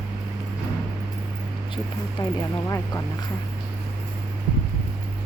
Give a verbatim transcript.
ชุดทั่วไปเดี๋ยวเราไหว้ก่อนนะคะ